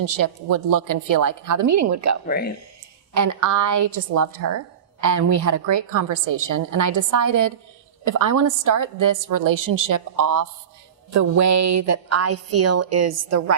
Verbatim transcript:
would look and feel like, and how the meeting would go. Right. And I just loved her, and we had a great conversation, and I decided if I want to start this relationship off the way that I feel is the right